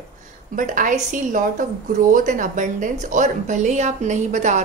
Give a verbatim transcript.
But I see lot of growth and abundance. और भले ही आप नहीं बता